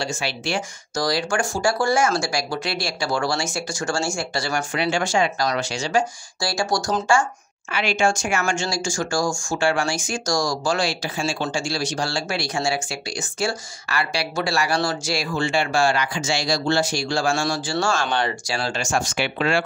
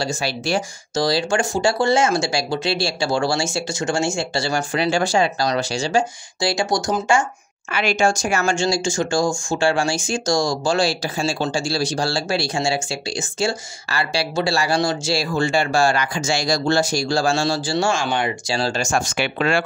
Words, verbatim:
লাগে সাইড দিয়ে। তো এরপরে ফুটা করলে আমাদের ব্যাকবোর্ড রেডি। একটা বড় বানাইছি, একটা ছোটো বানাইছি, একটা আমার ফ্রেন্ডের বাসায় আর একটা আমার বাসায় যাবে। তো এটা প্রথমটা, আর এটা হচ্ছে আমার জন্য একটু ছোটো ফুটার বানাইছি। তো বলো এটাখানে কোনটা দিলে বেশি ভালো লাগবে। আর এখানে রাখছি একটা স্কেল। আর ব্যাকবোর্ডে লাগানোর যে হোল্ডার বা রাখার জায়গাগুলো সেইগুলো বানানোর জন্য আমার চ্যানেলটা সাবস্ক্রাইব করে রাখো।